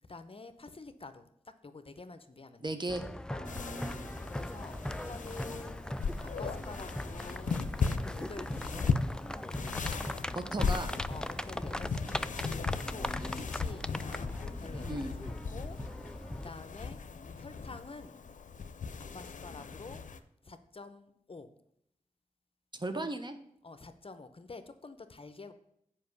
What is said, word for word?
그 다음에 파슬리 가루 딱 요거 네 개만 준비하면 네 개. 버터가 음. 그 다음에 설탕은 두 숟가락으로 사 점 오. 절반이네? 어, 사 점 오. 근데 조금 더 달게